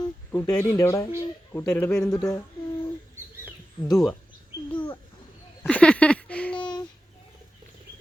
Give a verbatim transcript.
കൂട്ടുകാരി ഉണ്ട് അവിടെ. കൂട്ടുകാരിയുടെ പേരെന്തുട്ടാ? ദുവ.